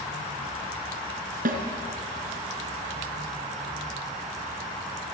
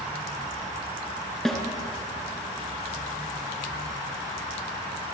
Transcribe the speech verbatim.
(no speech)